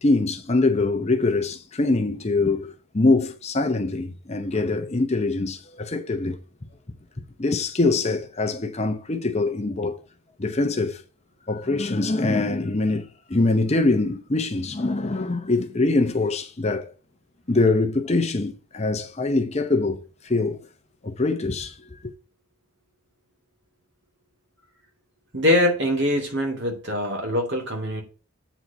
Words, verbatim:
Teams undergo rigorous training to move silently and gather intelligence effectively. This skill set has become critical in both defensive operations and humani- humanitarian missions. It reinforced that their reputation as highly capable field operators. Their engagement with the local community